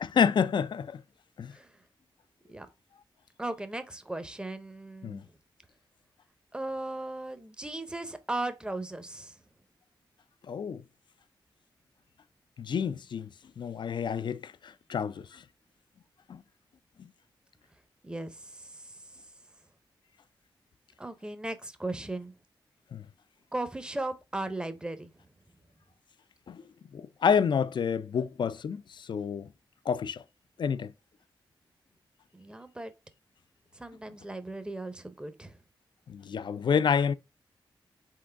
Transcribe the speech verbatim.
Yeah. Okay, next question. Hmm. Uh, jeans or trousers? Oh, jeans, jeans. No, I I hate trousers. Yes. Okay, next question. Hmm. Coffee shop or library? I am not a book person, so coffee shop anytime. Yeah, but sometimes library also good. Yeah, when I am